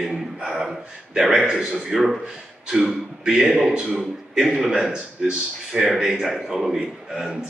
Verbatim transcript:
in um, directives of Europe to be able to implement this fair data economy and